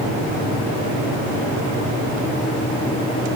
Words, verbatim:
(no speech)